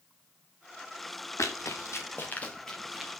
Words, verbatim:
(no speech)